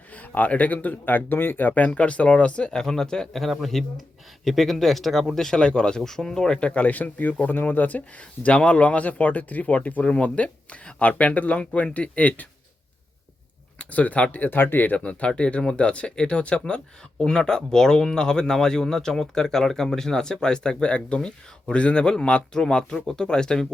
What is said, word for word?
আর এটা কিন্তু একদমই প্যান্ট কার্ড সেলোয়ার আছে। এখন আছে এখানে আপনার হিপ হিপে কিন্তু এক্সট্রা কাপড় দিয়ে সেলাই করা আছে, খুব সুন্দর একটা কালেকশন, পিওর কটনের মধ্যে আছে। জামার লং আছে ফর্টি থ্রি ফর্টি ফোরের মধ্যে, আর প্যান্টের long twenty eight sorry thirty thirty eight আপনার থার্টি এইটের মধ্যে আছে। এটা হচ্ছে আপনার ওন্নাটা বড় ওন্না হবে, নামাজি ওন্না, চমৎকার কালার কম্বিনেশন আছে। প্রাইস থাকবে একদমই রিজনেবল, মাত্র মাত্র কত প্রাইসটা আমি